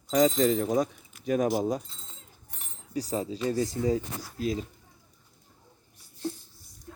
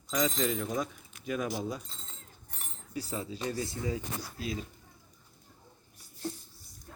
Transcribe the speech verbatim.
hayat verecek olan Cenab-ı Allah. Biz sadece vesile diyelim.